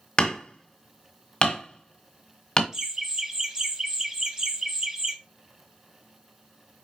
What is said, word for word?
(no speech)